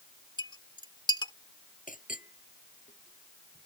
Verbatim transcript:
(no speech)